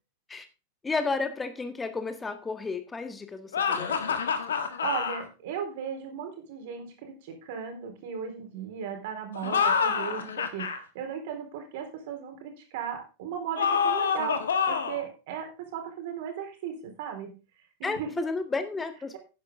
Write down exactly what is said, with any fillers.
E agora pra quem quer começar a correr, quais dicas você poderia dar? Olha, eu vejo um monte de gente criticando que hoje em dia tá na moda correr, não sei o quê. Eu não entendo por que as pessoas vão criticar uma moda que é tão legal, porque, eh, o pessoal tá fazendo um exercício, sabe? É, tá fazendo bem, né, para os